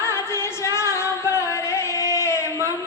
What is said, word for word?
આજ સાંભળે મમ